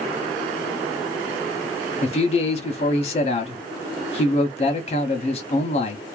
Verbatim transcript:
A few days before he set out, he wrote that account of his own life